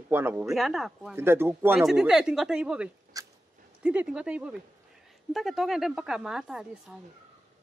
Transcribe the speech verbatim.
kwana bobe ganda kwana tindeti kukwana bobe tindeti ngote ibobe tindeti ngote ibobe ndake togende mpaka maata ali sare